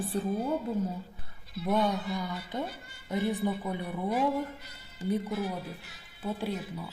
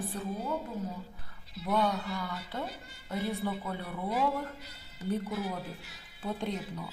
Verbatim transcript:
зробимо багато різнокольорових мікробів. Потрібно